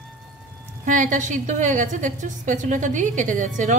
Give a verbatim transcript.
হ্যাঁ, এটা সিদ্ধ হয়ে গেছে, দেখছো স্প্যাচুলাটা দিয়ে কেটে যাচ্ছে।